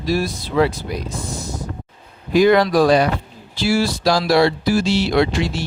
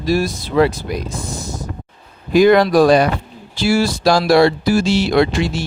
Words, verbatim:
Choose workspace. Here on the left, choose standard two D or three D